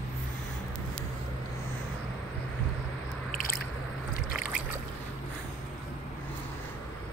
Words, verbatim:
(no speech)